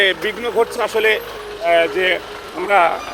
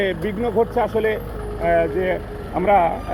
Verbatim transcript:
বিঘ্ন ঘটছে আসলে যে আমরা